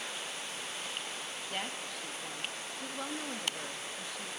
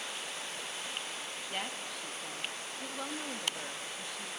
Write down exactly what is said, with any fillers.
Yes, she said. It was well known to her, for she